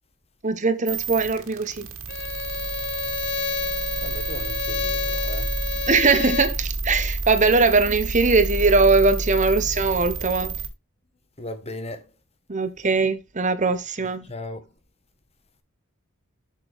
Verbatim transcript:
Non diventano tipo enormi così. Vabbè, tu non infierire però, eh. Vabbè, allora per non infierire ti dirò che continuiamo la prossima volta, va. Va bene. Ok, alla prossima. Ciao.